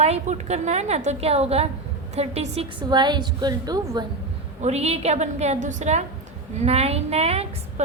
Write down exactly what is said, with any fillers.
Y put करना है ना, तो क्या होगा thirty six Y equal to one. और ये क्या बन गया दूसरा नाइन एक्स